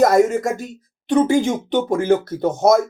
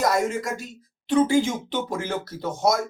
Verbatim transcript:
আয়ুরেখাটি ত্রুটিযুক্ত পরিলক্ষিত হয়